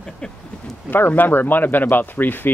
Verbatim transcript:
If I remember, it might have been about three feet.